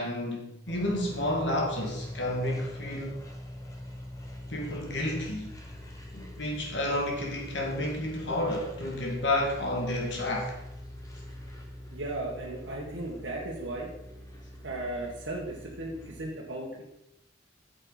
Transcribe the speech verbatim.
And even small lapses can make feel people guilty, which ironically can make it harder to get back on their track. Yeah, and I think that is why uh, self discipline isn't about